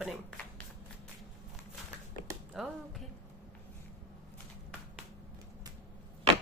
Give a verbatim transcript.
happening. Okay.